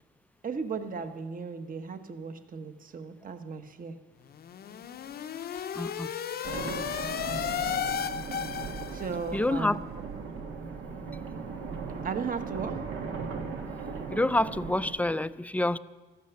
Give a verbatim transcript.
Everybody that I've been hearing, they had to wash toilets, so that's my fear. You So don't have um, I don't have to what? you don't have to wash toilet if you're